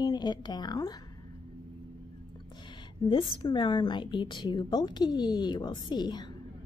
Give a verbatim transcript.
it down. This yarn might be too bulky, we'll see.